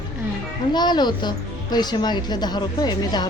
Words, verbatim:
आलं होतं पैसे मागितले दहा रुपये मी दहा